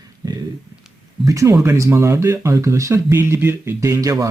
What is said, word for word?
Bütün organizmalarda arkadaşlar belli bir denge var.